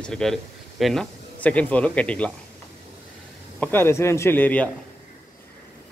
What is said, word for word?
வச்சுருக்காரு. வேணுன்னா செகண்ட் ஃப்ளோரும் கட்டிக்கலாம். பக்கா ரெசிடென்ஷியல் ஏரியா.